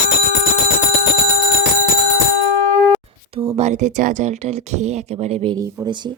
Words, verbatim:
তো বাড়িতে চা জল টল খেয়ে একেবারে বেরিয়ে পড়েছি।